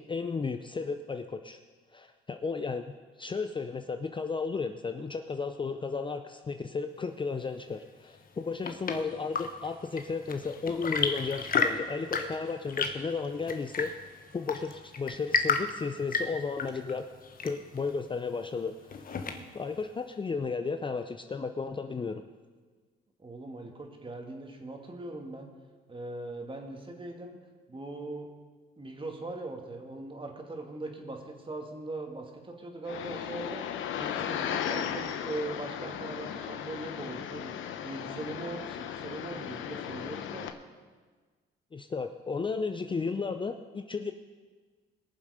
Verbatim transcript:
En büyük sebep Ali Koç. Yani o yani şöyle söyleyeyim, mesela bir kaza olur ya, mesela bir uçak kazası olur. Kazanın arkasındaki sebep kırk yıl önceden çıkar. Bu başarısının ar ar arkasındaki sebep mesela on yıl önceden çıkar. Ali Koç Fenerbahçe'nin başına ne zaman geldiyse bu başarı, başarısızlık silsilesi o zaman bence biraz boy göstermeye başladı. Ali Koç kaç yılına geldi ya Fenerbahçe cidden? Bak ben onu tam bilmiyorum. Oğlum Ali Koç geldiğinde şunu hatırlıyorum ben. Ee, ben lisedeydim. Bu Migros var ya ortaya. Onun arka tarafındaki basket sahasında basket atıyordu galiba. Sonra e, başka Fenerbahçe şampiyonluğu olmuştu. yedi sene mi olmuş? sekiz sene mi olmuş? İşte bak ondan önceki yıllarda üç yıl